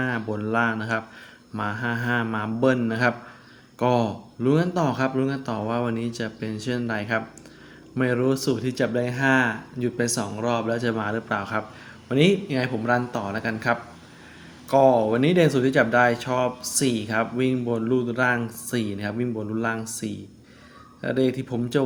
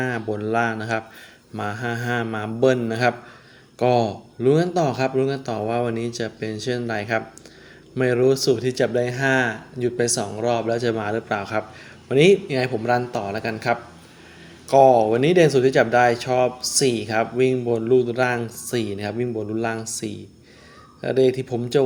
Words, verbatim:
ห้าบนล่างนะครับมาห้าห้ามาเบิ้ลนะครับก็ลุ้นกันต่อครับลุ้นกันต่อว่าวันนี้จะเป็นเช่นไรครับไม่รู้สูตรที่จับได้ห้าหยุดไปสองรอบแล้วจะมาหรือเปล่าครับวันนี้ยังไงผมรันต่อแล้วกันครับก็วันนี้เด่นสูตรที่จับได้ชอบสี่ครับวิ่งบนลูกล่างสี่นะครับวิ่งบนลูกล่างสี่แล้วเลขที่ผมจะ